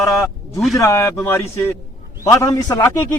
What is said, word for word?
जूझ रहा है बीमारी से। बात हम इस इलाके की